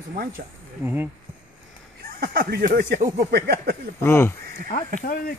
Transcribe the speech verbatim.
Su mancha. Uh-huh. Yo le decía a Hugo, pegado. Uh. Ah, ¿sabes de